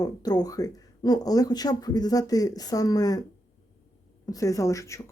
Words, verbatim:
трохи. Ну, але хоча б відв'язати саме цей залишечок.